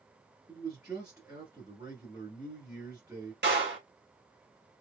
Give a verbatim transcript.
It was just after the regular New Year's Day